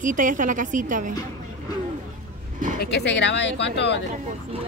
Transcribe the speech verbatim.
Quita, ya está la casita, ve. Es que se graba de cuánto...